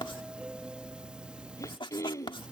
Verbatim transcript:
(no speech)